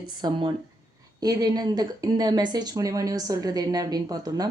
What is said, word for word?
someone. இது என்ன இந்த இந்த மெசேஜ் மூலமா நியூஸ் சொல்றது என்ன அப்படினு பார்த்தோம்னா